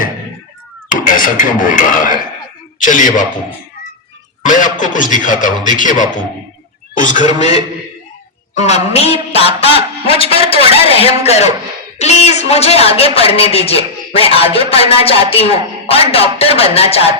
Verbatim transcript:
तू ऐसा क्यों बोल रहा है? चलिए बापू, मैं आपको कुछ दिखाता हूँ। देखिए बापू, उस घर में मम्मी पापा, मुझ पर थोड़ा रहम करो प्लीज, मुझे आगे पढ़ने दीजिए। मैं आगे पढ़ना चाहती हूँ और डॉक्टर बनना चाहती हूँ।